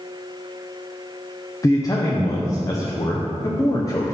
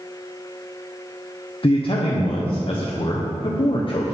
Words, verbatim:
The Italian ones, as it were, have more trophies.